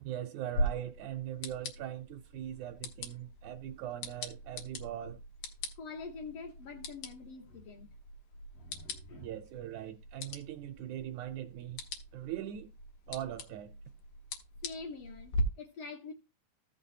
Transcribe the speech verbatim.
Yes, you are right. And we are trying to freeze everything, every corner, every wall. College ended, but the memories didn't. Yes, you are right. And meeting you today reminded me really all of that. Same here. It's like we